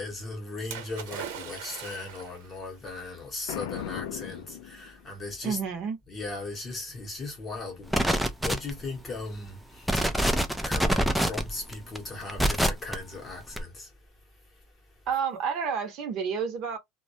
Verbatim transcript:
There's a range of like Western or Northern or Southern accents, and there's just mm-hmm. yeah, it's just it's just wild. What do you think um prompts people to have different kinds of accents? Um, I don't know. I've seen videos about